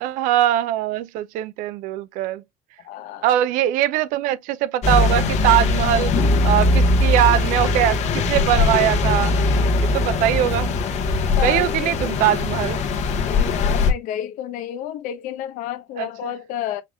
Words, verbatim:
हाँ हाँ, सचिन तेंदुलकर। और ये ये भी तो तुम्हें अच्छे से पता होगा कि ताजमहल अ, किसकी याद में और क्या किसने बनवाया था। ये तो पता ही होगा। गई हो कि नहीं तुम ताजमहल? नहीं यार, मैं गई तो नहीं हूँ, लेकिन हाँ थोड़ा अच्छा। बहुत